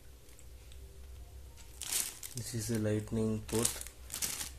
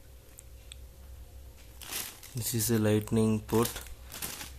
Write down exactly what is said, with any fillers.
This is a lightning port.